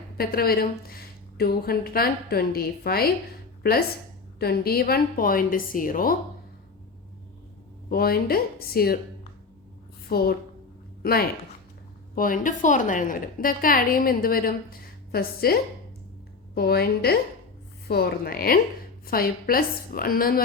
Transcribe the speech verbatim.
അപ്പോൾ എത്ര വരും? Two hundred and twenty five plus twenty one point zero point zero four nine point four nine എന്ന് വരും. ഇതൊക്കെ ആഡ് ചെയ്യുമ്പോൾ എന്ത് വരും? First point four nine five plus one എന്ന്